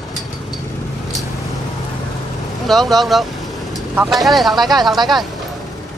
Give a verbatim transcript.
Không được, không được, không được. Thật đây cái đi, thật đây cái, thật đây cái.